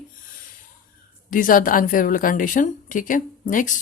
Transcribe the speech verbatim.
These are the unfavorable condition. ठीक है, next